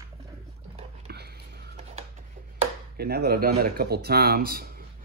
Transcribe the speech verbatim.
Okay, now that I've done that a couple times,